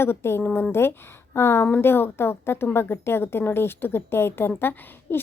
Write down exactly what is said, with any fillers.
ಆಗುತ್ತೆ. ಇನ್ನು ಮುಂದೆ ಮುಂದೆ ಹೋಗ್ತಾ ಹೋಗ್ತಾ ತುಂಬ ಗಟ್ಟಿ ಆಗುತ್ತೆ. ನೋಡಿ ಎಷ್ಟು ಗಟ್ಟಿ ಆಯಿತು ಅಂತ.